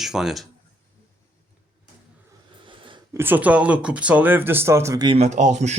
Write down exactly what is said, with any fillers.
şifaner. üç otaqlı kupçalı evdə startı qiymət altmış